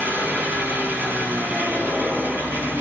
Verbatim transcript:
(no speech)